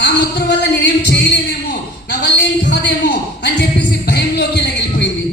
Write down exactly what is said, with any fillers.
ఆ ముద్ర వల్ల నేనేం చేయలేనేమో, నా వల్ల ఏం కాదేమో అని చెప్పేసి భయంలోకి ఇలా వెళ్ళిపోయింది.